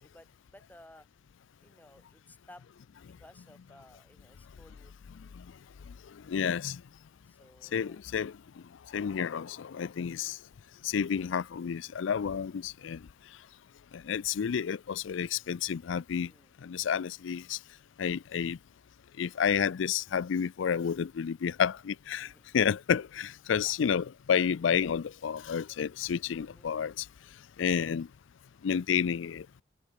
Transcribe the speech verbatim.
but but uh you know it stopped because of uh you know school routine. Yes. So Same, same, same here also. I think he's saving half of his allowance, and it's really a- also an expensive hobby. mm, And just honestly, it's- I, I, if I had this hobby before, I wouldn't really be happy. Yeah, because you know, by buying all the parts and switching the parts and maintaining it,